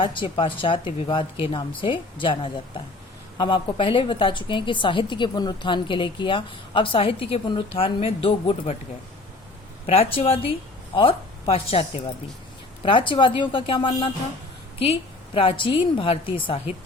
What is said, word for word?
प्राच्य पाश्चात्य विवाद के नाम से जाना जाता है। हम आपको पहले भी बता चुके हैं कि साहित्य के पुनरुत्थान के लिए किया। अब साहित्य के पुनरुत्थान में दो गुट बट गए, प्राच्यवादी और पाश्चात्यवादी। प्राच्यवादियों का क्या मानना था कि प्राचीन भारतीय साहित्य